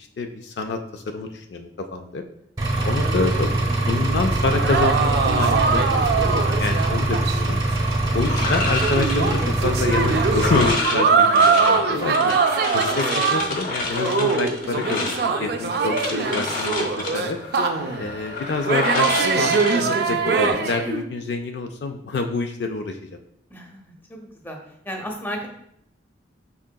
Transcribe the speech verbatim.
İşte, bir sanat tasarımı düşünüyordum kafamda hep. Onun da bundan para kazandığını düşünmeye başladım. Yani orada bir O yüzden arkadaşlarımla çok fazla yanımda sosyal medyada en azından belki para kazanırım. Gerisi çalışırım Eee, biraz daha ileride bir gün zengin olursam bu işlerle uğraşacağım. Çok güzel. Yani, aslında arka